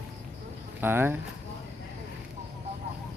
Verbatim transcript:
Đấy.